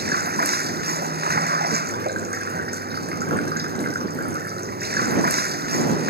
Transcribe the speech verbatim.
(no speech)